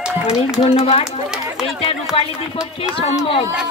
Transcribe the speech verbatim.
অনেক ধন্যবাদ। এইটা রূপালীদের পক্ষেই সম্ভব।